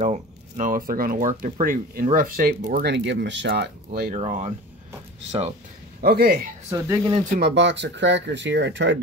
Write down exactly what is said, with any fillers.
Don't know if they're going to work. They're pretty in rough shape, but we're going to give them a shot later on. So, okay, so digging into my box of crackers here, I tried to